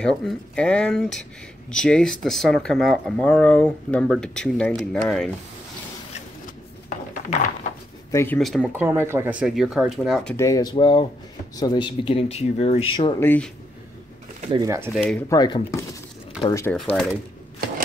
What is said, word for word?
Hilton, and Jace, the Sun will come out. Amaro, numbered to two ninety-nine. Thank you, Mister McCormick. Like I said, your cards went out today as well, so they should be getting to you very shortly. Maybe not today. It'll probably come Thursday or Friday.